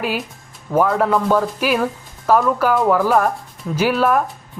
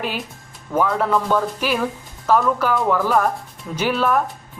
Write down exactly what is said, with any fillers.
ward number तीन, taluka World, जिल्हा